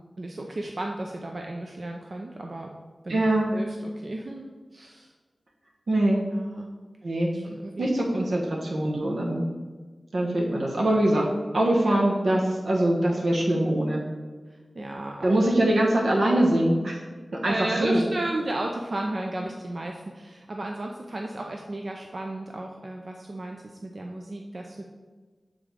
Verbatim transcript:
Finde ich so: „Okay, spannend, dass ihr dabei Englisch lernen könnt, aber wenn es nicht Ja. hilft, okay.“ Ne, Ja, ne, schon irgendwie nicht zur Konzentration so, dann dann fehlt mir das. Aber wie gesagt, Ja. Autofahren, das also, das wäre schlimm ohne. Ja, Da muss ich ja die ganze Zeit alleine singen. Einfach äh, das so. stimmt. Ja, Autofahren hören, glaube ich, die meisten. Aber ansonsten fand ich's auch echt mega spannend, auch, äh, was du meintest mit der Musik, dass du